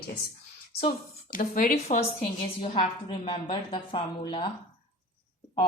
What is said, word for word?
pages. So the very first thing is you have to remember the formula